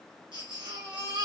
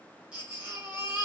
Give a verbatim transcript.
(no speech)